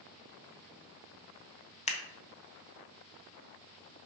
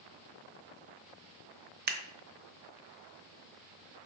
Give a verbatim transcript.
(no speech)